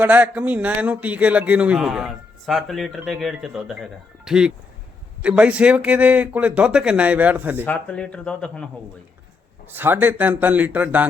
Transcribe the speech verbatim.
ਬੜਾ ਇੱਕ ਮਹੀਨਾ ਇਹਨੂੰ ਟੀਕੇ ਲੱਗੇ ਨੂੰ ਵੀ ਹੋ ਗਿਆ। ਸੱਤ ਲੀਟਰ ਦੇ ਗੇੜ ਚ ਦੁੱਧ ਹੈਗਾ। ਠੀਕ ਤੇ ਬਾਈ ਸੇਵਕ ਇਹਦੇ ਕੋਲੇ ਦੁੱਧ ਕਿੰਨਾ ਹੈ ਵੈੜ ਥੱਲੇ? ਸੱਤ ਲੀਟਰ ਦੁੱਧ ਹੁਣ ਹੋਊਗਾ ਜੀ। ਸਾਢੇ ਤਿੰਨ ਤਿੰਨ ਲੀਟਰ ਡੰਗ